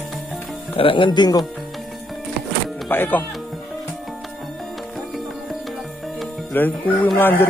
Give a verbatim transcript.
Karena ngending kok. Pak Eko. Lan kuwi melanjur